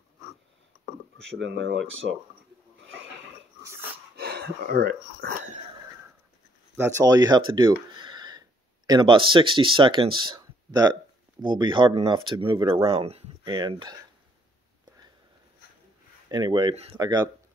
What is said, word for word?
Push it in there like so. All right. That's all you have to do. In about sixty seconds, that will be hard enough to move it around. And anyway, I got